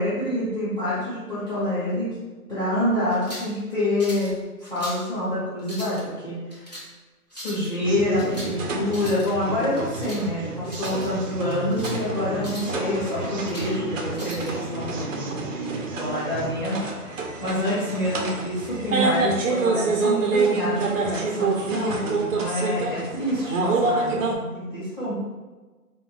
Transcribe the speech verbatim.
E tem partes de Porto Alegre que pra andar tu tem que ter, fala o sinal da curiosidade, porque sujeira, prefeitura, bom, agora eu não sei, né, já passou tantos anos e agora eu não sei, só que eu vejo, depois você vê que estão lá da menos, mas antes mesmo disso tem vários que não tem nada, é triste.